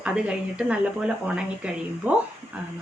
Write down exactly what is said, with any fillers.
അത് കഴിഞ്ഞിട്ട് നല്ലപോലെ ഉണങ്ങി കഴിയുമ്പോൾ